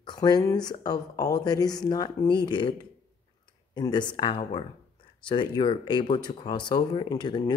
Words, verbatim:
Cleanse of all that is not needed in this hour so that you're able to cross over into the new